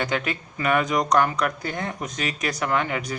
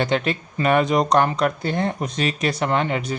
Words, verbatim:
pathetic nerve जो काम करते हैं उसी के समान एग्जिस्ट